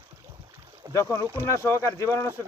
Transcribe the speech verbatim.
যখন উপন্যাসক আর জীবাণুনাশক